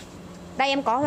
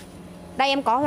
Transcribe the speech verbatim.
Đây em có